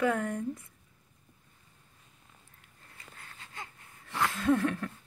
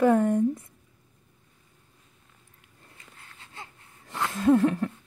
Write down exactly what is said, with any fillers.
Buns.